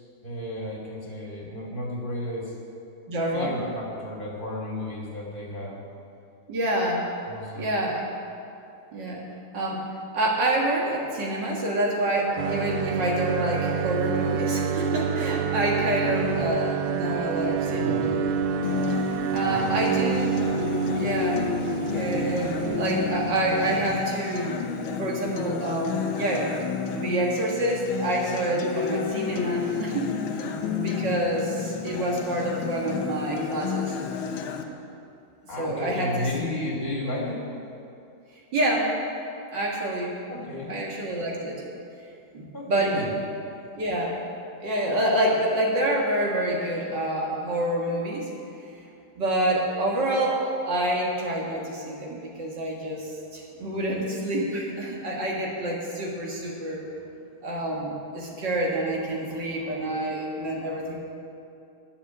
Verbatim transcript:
uh, I can say not, not the greatest film Jarvan. actor, like horror movies that they had. Also, yeah, yeah. Um, I, I work at cinema, so that's why even if I don't like horror movies, I kind of uh, know a lot of cinema. Uh, I do, yeah. Uh, like I, I I have to, for example, um, yeah, The Exorcist. I saw it on the cinema because it was part of one of my classes, ah, so I had to. okay. Did S- you did you like it? yeah, actually, I Okay. actually liked it. But y- Okay. yeah, yeah, yeah, li- like like there are very very good uh, horror movies, but overall I try not to see them because I just wouldn't sleep. I, I get like super super um, scared and I can't sleep and I then everything